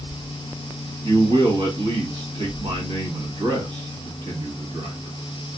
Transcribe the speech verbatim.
You will at least take my name and address, continued the driver.